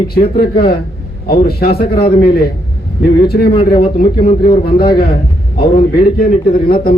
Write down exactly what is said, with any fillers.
ಕ್ಷೇತ್ರಕ್ಕೆ ಅವರು ಶಾಸಕರಾದ ಮೇಲೆ ನೀವು ಯೋಚನೆ ಮಾಡ್ರಿ, ಅವತ್ತು ಮುಖ್ಯಮಂತ್ರಿಯವರು ಬಂದಾಗ ಅವರೊಂದು ಬೇಡಿಕೆಯನ್ನು ಇಟ್ಟಿದ್ರು. ಇನ್ನ ತಮ್ಮ